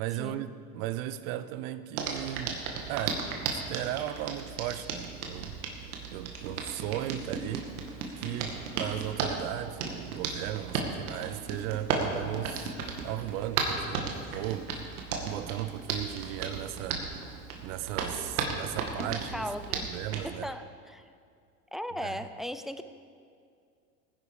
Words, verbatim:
Mas eu, mas eu espero também que... Ah, esperar é uma palavra muito forte, né? Eu, eu sonho, tá ali, que as autoridades, o governo, os tribunais, esteja pelo menos arrumando, ou botando um pouquinho de dinheiro nessa, nessas, nessa parte, nesses problemas, né? É, a gente tem que